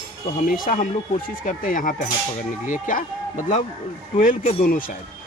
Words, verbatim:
तो हमेशा हम लोग कोशिश करते हैं यहाँ पे हाथ पकड़ने के लिए, क्या मतलब ट्वेल्व के दोनों साइड।